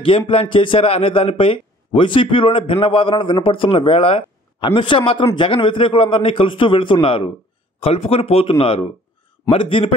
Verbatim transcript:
Game plan చేశారా అనే దానిపై వైసీపీలోనే భిన్న వాదనలు వినపడుతున్న వేళ అమిత్ షా మాత్రం జగన్ వ్యతిరేకులందరినీ కలుస్తూ వెళుతున్నారు, కలుపుకొని పోతున్నారు. మరి దీనిపై